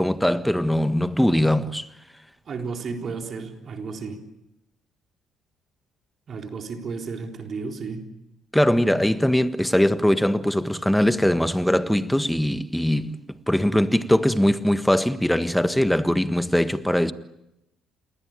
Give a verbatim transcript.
como tal, pero no, no tú, digamos. Algo así puede ser, algo así, algo así puede ser entendido, sí. Claro, mira, ahí también estarías aprovechando pues otros canales que además son gratuitos y, y, por ejemplo, en TikTok es muy, muy fácil viralizarse, el algoritmo está hecho para eso.